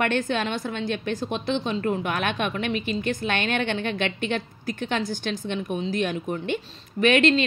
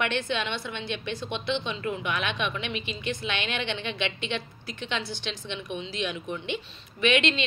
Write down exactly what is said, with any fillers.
పడేసి అనవసరం అని చెప్పేసి కొత్తది కొంటూ ఉంటాం. అలా కాకుండా మీకు ఇన్ కేస్ లైనర్ కనుక గట్టిగా థిక్ కన్సిస్టెన్సీ కనుక ఉంది అనుకోండి, వేడి